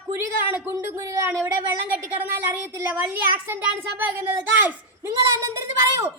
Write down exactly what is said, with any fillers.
കുഴികളാണ്, കുണ്ടും കുഴികളാണ്. ഇവിടെ വെള്ളം കെട്ടിക്കിടന്നാൽ അറിയത്തില്ല. വലിയ ആക്സിഡന്റ് ആണ് സംഭവിക്കുന്നത്. ഗൈസ്, നിങ്ങൾ എന്നെന്തിനു പറയൂ?